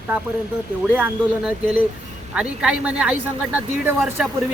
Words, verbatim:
आतापर्यंत तेवढे आंदोलनं केले आणि काही म्हणे आई संघटना दीड वर्षापूर्वी